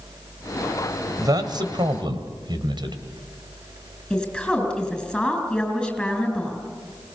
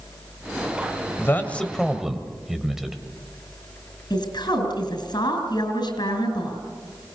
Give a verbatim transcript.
That's the problem, he admitted. His coat is a soft yellowish brown above,